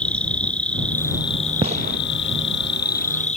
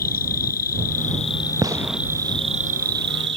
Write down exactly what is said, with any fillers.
(no speech)